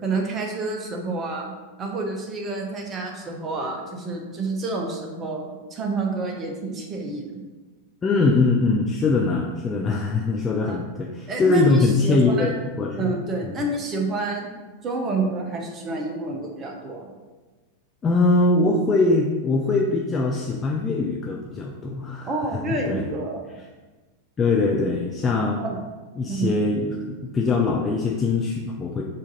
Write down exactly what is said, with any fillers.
可能开车的时候啊，然后或者是一个人在家的时候啊，就是就是这种时候唱唱歌也挺惬意的。嗯嗯嗯，是的呢，是的呢，你说的很对，哎，就是一种很那你喜欢，惬意的过程。嗯，对，那你喜欢中文歌还是喜欢英文歌比较多？嗯，我会我会比较喜欢粤语歌比较多，哦，粤语对。歌，对对对，像一嗯些比较老的一些金曲，我会